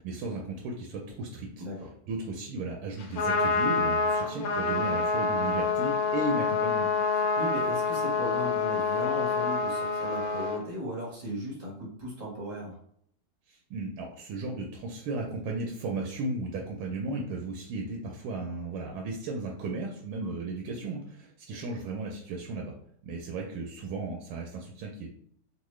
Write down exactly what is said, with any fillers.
mais sans un contrôle qui soit trop strict. D'autres aussi voilà, ajoutent des ateliers de soutien pour donner à la fois une liberté et une accompagnement. Oui, mais est-ce que ces programmes permettent vraiment aux familles de sortir de la pauvreté ou alors c'est juste un coup de pouce temporaire? Alors, ce genre de transfert accompagné de formation ou d'accompagnement, ils peuvent aussi aider parfois à voilà, investir dans un commerce ou même euh, l'éducation, hein, ce qui change vraiment la situation là-bas. Mais c'est vrai que souvent, ça reste un soutien qui est